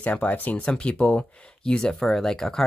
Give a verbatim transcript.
example, I've seen some people use it for like a car